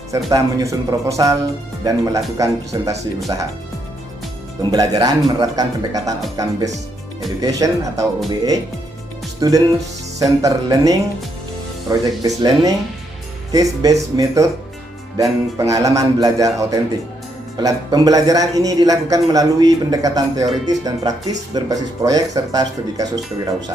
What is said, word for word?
serta menyusun proposal dan melakukan presentasi usaha. Pembelajaran menerapkan pendekatan Outcome Based Education atau O B E, Student Center Learning, Project Based Learning, Case Based Method, dan pengalaman belajar autentik. Pembelajaran ini dilakukan melalui pendekatan teoritis dan praktis berbasis proyek serta studi kasus kewirausahaan.